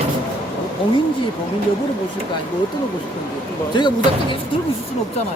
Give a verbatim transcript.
공인지 범인지 여부를 보실 거 아니고 어떤 걸 보실 건지. 뭐. 저희가 무작정 계속 들고 있을 수는 없잖아요.